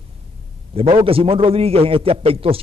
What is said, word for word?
De modo que Simón Rodríguez en este aspecto